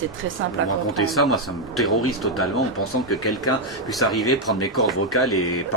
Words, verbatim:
C'est très simple à comprendre. Raconter ça, moi, ça me terrorise totalement en pensant que quelqu'un puisse arriver, prendre mes cordes vocales et